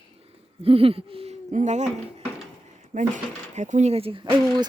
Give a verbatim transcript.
나가네. 많이 달콩이가 지금 아이고